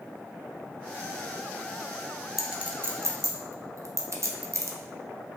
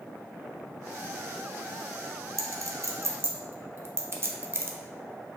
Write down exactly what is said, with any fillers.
(no speech)